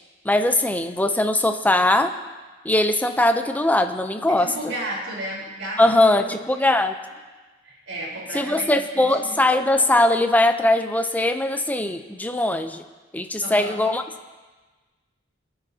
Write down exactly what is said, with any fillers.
Mas assim, você no sofá e ele sentado aqui do lado, não me É tipo encosta. gato, né? Gato é Aham, tipo. tipo gato. É, Se você completamente for diferente. sair da sala, ele vai atrás de você, mas assim, de longe. Ele te segue igual Aham. uma.